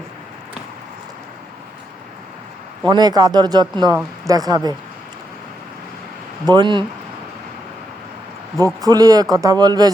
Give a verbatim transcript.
অনেক আদর যত্ন দেখাবে। বোন বুক ফুলিয়ে কথা বলবে।